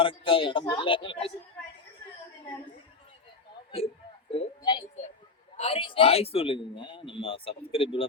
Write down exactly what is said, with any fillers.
சொல்லுங்க நம்ம சப்ஸ்கிரைபர்